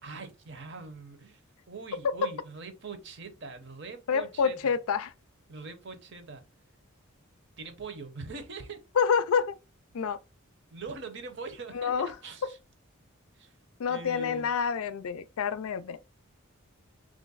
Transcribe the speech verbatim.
Ay, ya. Uy, uy, repocheta, repocheta, Repocheta. repocheta. ¿Tiene pollo? No, No, no tiene pollo. no, no tiene Eh, nada de, de carne de.